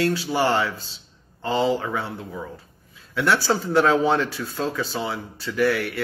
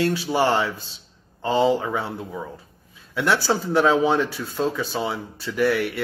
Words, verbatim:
changed lives all around the world. And that's something that I wanted to focus on today.